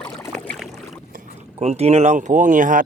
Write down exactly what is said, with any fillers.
Konti na lang po ang ihat